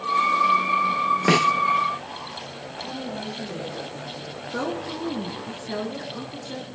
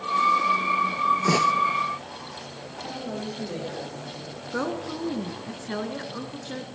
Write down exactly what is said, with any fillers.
Go home and tell your uncle that